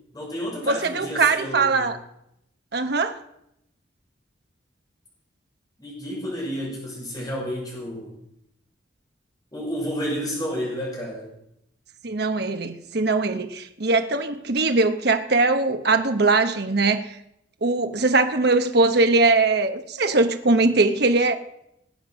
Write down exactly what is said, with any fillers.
Não tem outra cara. Você vê o cara e fala... Aham. Uhum. Ninguém poderia, tipo assim, ser realmente o... O Wolverine, senão ele, né, cara? Se não ele, se não ele. E é tão incrível que até o, a dublagem, né? O, você sabe que o meu esposo, ele é... Não sei se eu te comentei que ele é